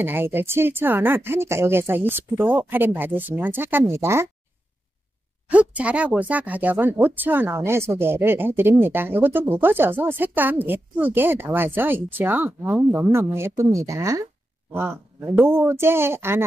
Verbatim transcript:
아이들 칠천 원 하니까 여기서 이십 퍼센트 할인 받으시면 착합니다. 흑 자라고사 가격은 오천 원에 소개를 해드립니다. 이것도 묵어져서 색감 예쁘게 나와져 있죠. 어, 너무너무 예쁩니다. 어, 로제 아나